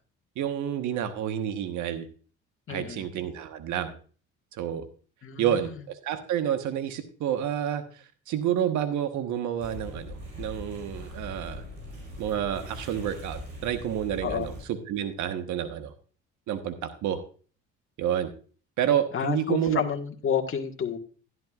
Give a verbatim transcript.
Yung 'di na ako hinihingal, kahit Mm. simpleng lakad lang. So, yun. Hmm. Tas after nun, so naisip ko, ah, siguro bago ako gumawa ng ano, ng, ah, mga actual workout, try ko muna ring ano, Oo. suplementahan 'to ng ano, ng pagtakbo, yun. Pero Ah, hindi ko so muna from walking to